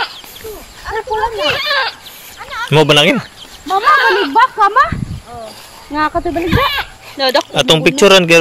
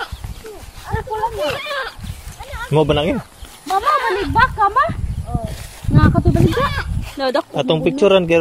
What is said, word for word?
Ano pulang ya? Mau benangin? Mama balik bak, mama. Nga katubalik ba? Atong picturean